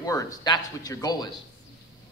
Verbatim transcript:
words. That's what your goal is.